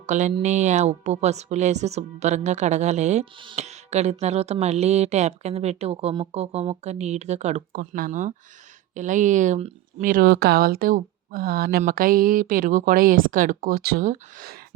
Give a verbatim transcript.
ముక్కలన్నీ ఆ ఉప్పు పసుపులు వేసి శుభ్రంగా కడగాలి. కడిగిన తర్వాత మళ్ళీ ట్యాప్ కింద పెట్టి ఒక్కో ముక్క ఒక్కో ముక్క నీట్గా కడుక్కుంటున్నాను. ఇలా మీరు కావాలితే నిమ్మకాయ పెరుగు కూడా వేసి కడుక్కోవచ్చు.